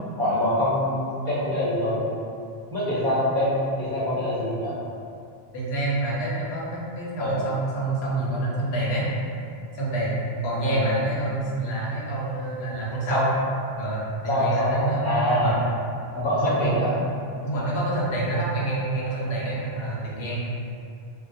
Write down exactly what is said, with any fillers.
hỏi mà không tên có nghĩa là gì rồi? Mất tiền giang tên tiền giang có nghĩa là gì không nhỉ? Tiền giang là cái nó có cái cái cầu Ờ. sông sông sông gì con, là sông Tiền ấy. Sông Tiền. Còn Giang là cái con, là cái con là, là con sông. Sông. Ờ, Tiền Giang là Giang là sông tên à? ờ, Nó có sông Tiền á? đúng rồi, nó có cái sông Tiền, nó lắp ngay ngay ngay con sông Tiền ấy, là Tiền Giang.